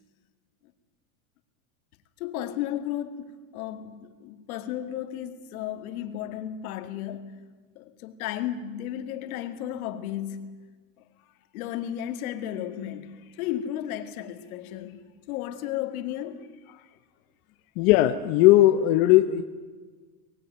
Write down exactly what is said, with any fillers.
So personal growth, uh, personal growth is a very important part here. So time they will get a time for hobbies, learning and self development. So improves life satisfaction. So what's your opinion? Yeah, you introduce